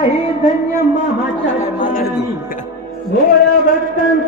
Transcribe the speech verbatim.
धन्य महाचारी भक्तांचा